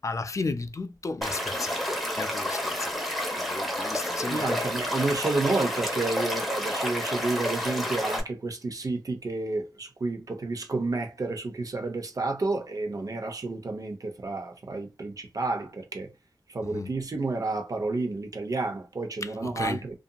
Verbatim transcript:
alla fine di tutto mi ha scherzato. O non solo noi, perché io seguivo ad esempio anche questi siti che, su cui potevi scommettere su chi sarebbe stato, e non era assolutamente fra, fra i principali, perché il favoritissimo era Parolin, l'italiano, poi ce n'erano okay. altri.